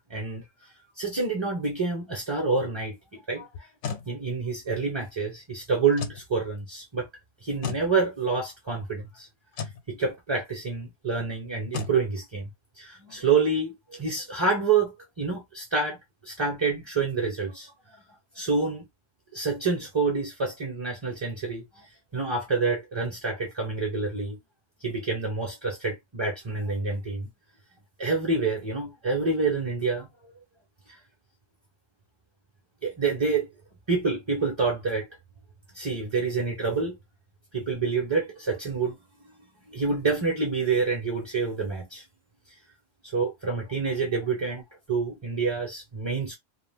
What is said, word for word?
And Sachin did not become a star overnight, right? In, in his early matches, he struggled to score runs, but he never lost confidence. He kept practicing, learning, and improving his game. Slowly, his hard work, you know, start started showing the results. Soon, Sachin scored his first international century. You know, after that, runs started coming regularly. He became the most trusted batsman in the Indian team. Everywhere, you know, everywhere in India, yeah, they, they people people thought that, see, if there is any trouble, people believe that Sachin would he would definitely be there and he would save the match. So from a teenager debutant to India's main